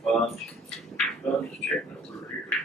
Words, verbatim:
Bunch, bunch check number here.